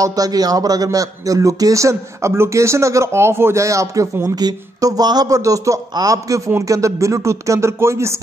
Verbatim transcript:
होता है कि यहाँ पर अगर मैं लोकेशन, अब लोकेशन अगर ऑफ हो जाए आपके फ़ोन की, तो वहाँ पर दोस्तों आपके फ़ोन के अंदर ब्लूटूथ के अंदर कोई भी